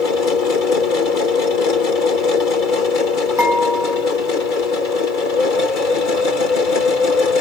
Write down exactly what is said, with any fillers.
(no speech)